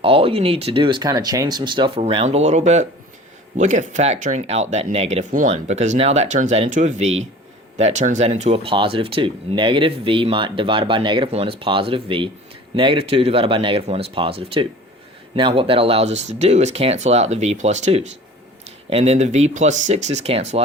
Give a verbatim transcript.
all you need to do is kind of change some stuff around a little bit. Look at factoring out that negative one, because now that turns that into a v. That turns that into a positive two. Negative v divided by negative one is positive v. Negative two divided by negative one is positive two. Now what that allows us to do is cancel out the v plus twos. And then the v plus sixes cancel out.